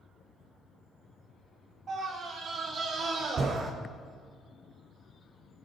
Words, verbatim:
(no speech)